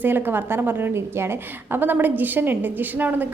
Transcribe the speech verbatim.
ൊക്കെ വർത്താനം പറഞ്ഞുകൊണ്ടിരിക്കുകയാണ്. അപ്പോൾ നമ്മുടെ ജിഷൻ ഉണ്ട്. ജിഷൻ അവിടെ